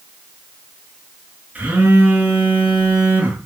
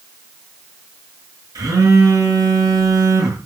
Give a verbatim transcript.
(no speech)